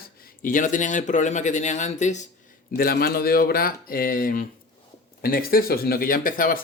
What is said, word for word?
y ya no tenían el problema que tenían antes de la mano de obra eh, en exceso, sino que ya empezaba a